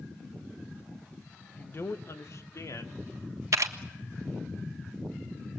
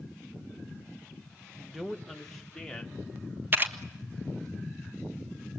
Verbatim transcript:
Don't understand.